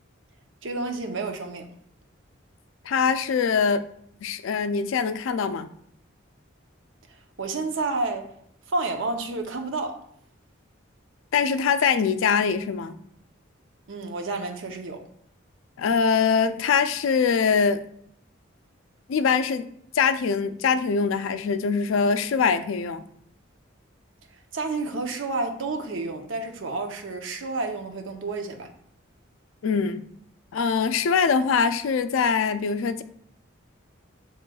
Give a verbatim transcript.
这个东西没有生命。它是是呃，你现在能看到吗？我现在放眼望去看不到。但是它在你家里是吗？嗯，我家里面确实有。呃，它是一般是家庭家庭用的，还是就是说室外也可以用？家庭和室外都可以用，但是主要是室外用的会更多一些吧。嗯嗯，室外的话是在比如说